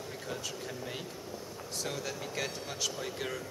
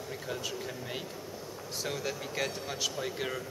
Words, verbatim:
agriculture can make, so that we get a much bigger